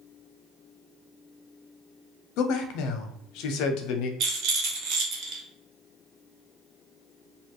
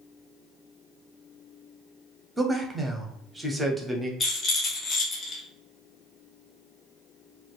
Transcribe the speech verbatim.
Go back now, she said to the neat.